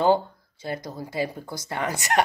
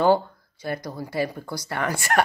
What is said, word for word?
No, certo con tempo e costanza.